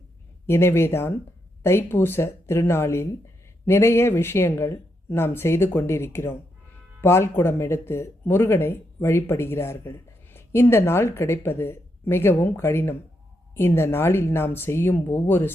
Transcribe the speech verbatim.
எனவேதான் தைப்பூச திருநாளில் நிறைய விஷயங்கள் நாம் செய்து கொண்டிருக்கிறோம். பால் குடம் எடுத்து முருகனை வழிபடுகிறார்கள். இந்த நாள் கிடைப்பது மிகவும் கடினம். இந்த நாளில் நாம் செய்யும் ஒவ்வொரு